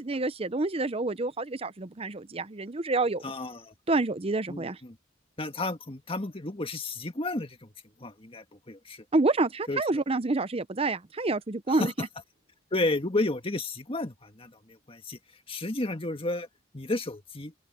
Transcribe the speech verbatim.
那个写东西的时候，我就好几个小时都不看手机啊，人就是要有断手机的时候呀。嗯嗯那他他们如果是习惯了这种情况，应该不会有事。啊，我找他，他有时候两三个小时也不在呀，他也要出去逛的呀。对，如果有这个习惯的话，那倒没有关系。实际上就是说，你的手机